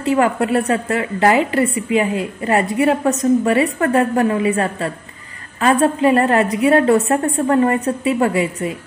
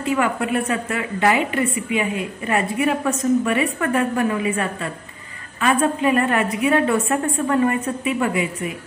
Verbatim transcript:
ती वापरलं जातं डाएट रेसिपी आहे। राजगिरापासून बरेच पदार्थ बनवले जातात। आज आपल्याला राजगिरा डोसा कसं बनवायचं ते बघायचंय।